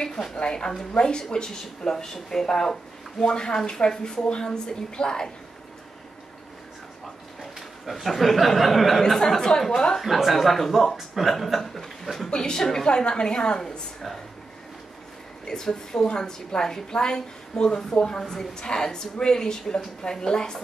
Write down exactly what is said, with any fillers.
frequently, and the rate at which you should bluff should be about one hand for every four hands that you play. That's true. It sounds like work. That sounds like a lot. But you shouldn't be playing that many hands. It's with four hands you play. If you play more than four hands in ten, so really you should be looking at playing less than